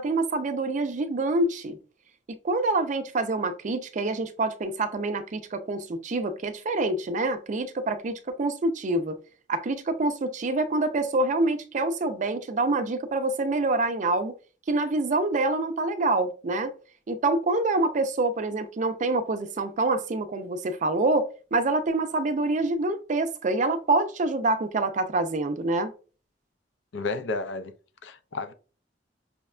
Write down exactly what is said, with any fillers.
tem uma sabedoria gigante. E quando ela vem te fazer uma crítica, aí a gente pode pensar também na crítica construtiva, porque é diferente, né? A crítica para a crítica construtiva. A crítica construtiva é quando a pessoa realmente quer o seu bem, te dá uma dica para você melhorar em algo que na visão dela não tá legal, né? Então, quando é uma pessoa, por exemplo, que não tem uma posição tão acima como você falou, mas ela tem uma sabedoria gigantesca e ela pode te ajudar com o que ela tá trazendo, né? Verdade. A